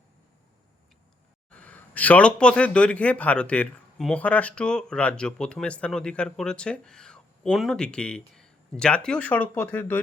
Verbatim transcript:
সড়কপথের দৈর্ঘ্যে ভারতের মহারাষ্ট্র রাজ্য প্রথম স্থান অধিকার করেছে। অন্যদিকে জাতীয় সড়কপথের দৈর্ঘ্য